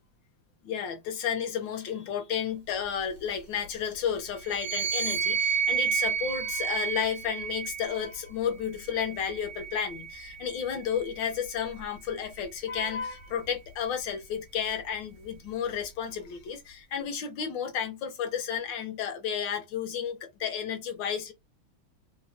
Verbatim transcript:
Yeah, the sun is the most important uh, like natural source of light and energy, and it supports uh, life and makes the earth's more beautiful and valuable planet. And even though it has uh, some harmful effects, we can protect ourselves with care and with more responsibilities, and we should be more thankful for the sun, and uh, we are using the energy wisely.